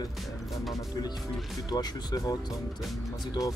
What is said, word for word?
Weil man natürlich viele, viele Torschüsse hat und ähm, man sich da